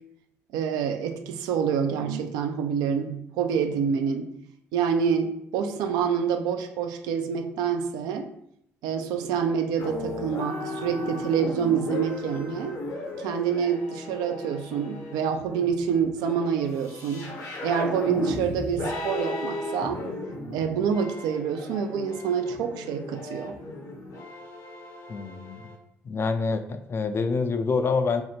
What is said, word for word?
Eee, etkisi oluyor gerçekten hobilerin, hobi edinmenin. Yani boş zamanında boş boş gezmektense eee, sosyal medyada takılmak, sürekli televizyon izlemek yerine kendini dışarı atıyorsun veya hobin için zaman ayırıyorsun. Eğer hobin dışarıda bir spor yapmaksa eee, buna vakit ayırıyorsun ve bu insana çok şey katıyor. Hımm. Yani, eee, dediğiniz gibi doğru ama ben